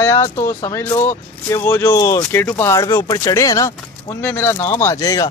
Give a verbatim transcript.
आया तो समझ लो कि वो जो केटू पहाड़ पे ऊपर चढ़े हैं ना, उनमें मेरा नाम आ जाएगा।